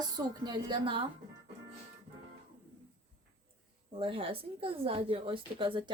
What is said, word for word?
Сукня ляна. Легесенька, ззаді ось така затягнута.